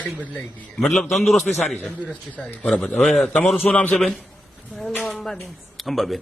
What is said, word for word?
બદલાઈ ગઈ, મતલબ તંદુરસ્તી સારી છે, તંદુરસ્તી સારી. બરાબર. હવે તમારું શું નામ છે બેન? અંબાબેન. અંબાબેન,